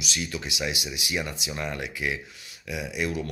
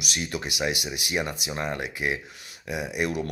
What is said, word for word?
un sito che sa essere sia nazionale che eh, euromondiale